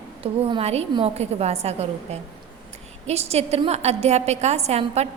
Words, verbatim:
तो वो हमारी मौखिक भाषा का रूप है। इस चित्र में अध्यापिका श्यामपट्ट